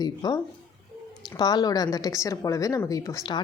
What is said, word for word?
இப்போ பாலோட அந்த டெக்ஸ்சர் போலவே நமக்கு இப்போ ஸ்டார்ட்